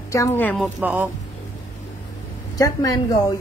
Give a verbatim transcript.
trăm ngàn một bộ. Chất mango